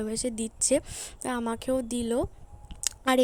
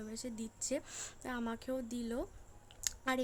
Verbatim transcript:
ভালোবেসে দিচ্ছে, আমাকেও দিল। আর